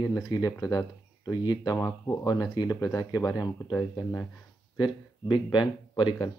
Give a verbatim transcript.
ये नशीले पदार्थ, तो ये तंबाकू और नशीले पदार्थ के बारे में हमको तय करना है। फिर बिग बैंग परिकल्पना,